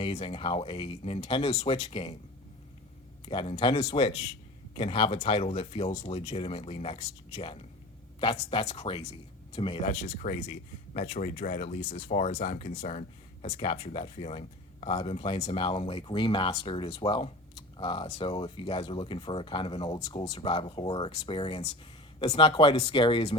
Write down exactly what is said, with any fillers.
amazing how a Nintendo Switch game, yeah, Nintendo Switch, can have a title that feels legitimately next gen. That's that's crazy to me. That's just crazy. Metroid Dread, at least as far as I'm concerned, has captured that feeling. Uh, I've been playing some Alan Wake Remastered as well. Uh, so if you guys are looking for a kind of an old school survival horror experience that's not quite as scary as